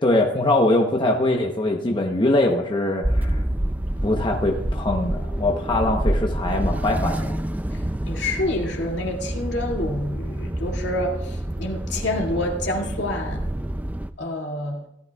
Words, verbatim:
对，红烧我又不太会，所以基本鱼类我是不太会碰的，我怕浪费食材嘛，白花钱。你试一试那个清蒸鲈鱼，就是你切很多姜蒜，呃。